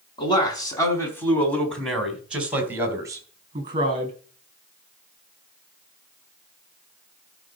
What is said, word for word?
Alas, out of it flew a little canary, just like the others, who cried,